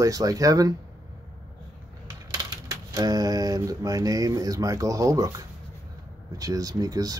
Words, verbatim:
place like heaven. And my name is Michael Holbrook, which is Mika's